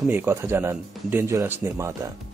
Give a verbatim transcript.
প্রথমে কথা জানান ডেঞ্জারাস নির্মাতা।